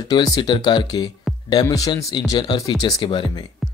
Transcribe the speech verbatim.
Twelve seater car के dimensions, engine और features के बारे में।